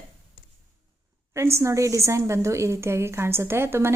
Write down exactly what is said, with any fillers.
Friends ನೋಡಿ design ಬಂದು ಈ ರೀತಿಯಾಗಿ ಕಾಣಿಸುತ್ತೆ. ತುಂಬಾ